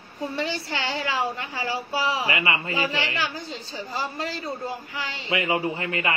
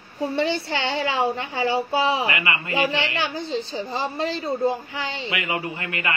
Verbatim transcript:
คุณไม่ได้แชร์ให้เรานะคะแล้วก็แนะนำให้เราแนะนำให้เฉยๆเพราะไม่ได้ดูดวงให้ไม่เราดูให้ไม่ได้